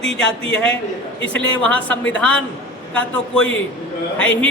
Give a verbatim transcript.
दी जाती है, इसलिए वहाँ संविधान का तो कोई है ही